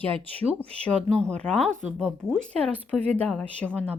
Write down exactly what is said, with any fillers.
Я чув, що одного разу бабуся розповідала, що вона